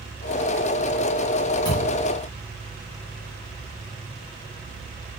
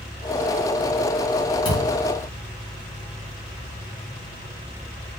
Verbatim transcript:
(no speech)